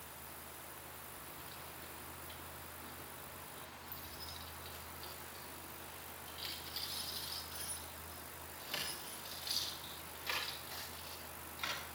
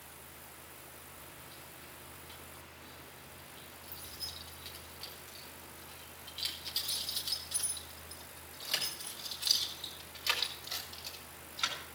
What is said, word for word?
(no speech)